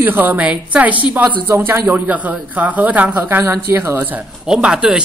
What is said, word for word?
聚合酶在细胞质中将游离的核核核糖核苷酸结合而成。我们把对的